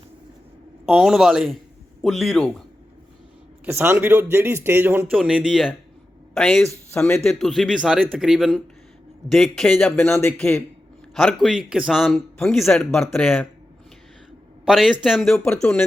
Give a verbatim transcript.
ਆਉਣ ਵਾਲੇ ਉੱਲੀ ਰੋਗ। ਕਿਸਾਨ ਵੀਰੋ, ਜਿਹੜੀ ਸਟੇਜ ਹੁਣ ਝੋਨੇ ਦੀ ਹੈ ਤਾਂ ਇਸ ਸਮੇਂ 'ਤੇ ਤੁਸੀਂ ਵੀ ਸਾਰੇ ਤਕਰੀਬਨ ਦੇਖੇ ਜਾਂ ਬਿਨਾਂ ਦੇਖੇ ਹਰ ਕੋਈ ਕਿਸਾਨ ਫੰਗੀਸਾਈਡ ਵਰਤ ਰਿਹਾ ਹੈ, ਪਰ ਇਸ ਟਾਈਮ ਦੇ ਉੱਪਰ ਝੋਨੇ